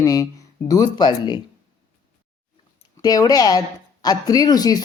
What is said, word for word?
दूध पाजले. तेवढ्यात अत्री ऋषी